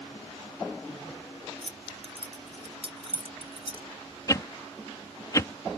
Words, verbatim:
(no speech)